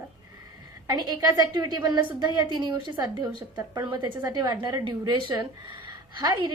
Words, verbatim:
आणि एकाच ऍक्टिव्हिटी मधनं सुद्धा या तिन्ही गोष्टी साध्य होऊ शकतात, पण मग त्याच्यासाठी वाढणारं ड्युरेशन हा